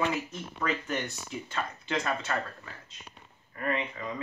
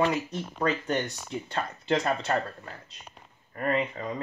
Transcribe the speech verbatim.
want to eat break this, you tie, just have a tiebreaker match. Alright, so let me